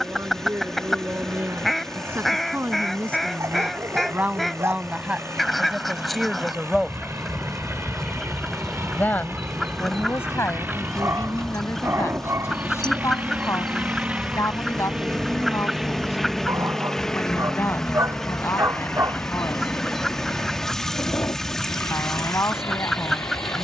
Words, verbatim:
Long beard, little old man. Except for pulling him this way, round and round the hut, as if his beard was a rope. Then, when he was tired and threw Amy under the hut, he found the cauldron, gobbled it up, and took it all to him. When he was done, went off again to explore. Carol went all stay at home.